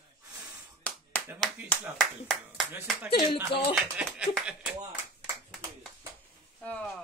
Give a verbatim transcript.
Ja ma kisla tylko. Ja się tak tylko. Nie...